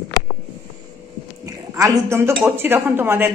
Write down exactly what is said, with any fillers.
আলুর দম তো করছি তখন তোমাদের